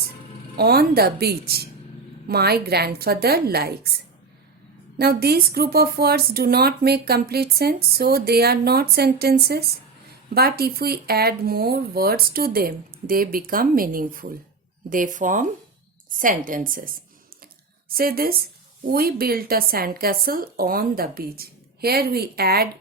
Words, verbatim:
on the beach. My grandfather likes. Now these group of words do not make complete sense, so they are not sentences. But if we add more words to them, they become meaningful. They form sentences. Say this: we built a sandcastle on the beach. Here we add